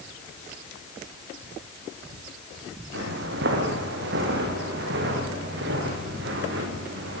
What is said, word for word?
(no speech)